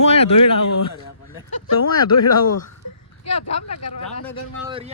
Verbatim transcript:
હું અહીંયા ધોઈડાવો તો હું અહીંયા ધોઈડાવો જામનગર માં